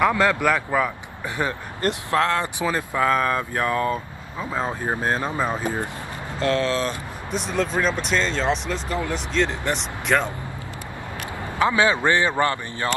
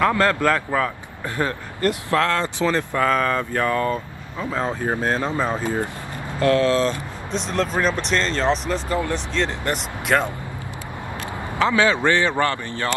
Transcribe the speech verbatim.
I'm at Black Rock. It's five twenty-five, y'all. I'm out here, man. I'm out here. Uh, this is delivery number ten, y'all. So let's go. Let's get it. Let's go. I'm at Red Robin, y'all.